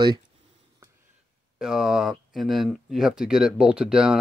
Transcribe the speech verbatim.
Uh, and then you have to get it bolted down.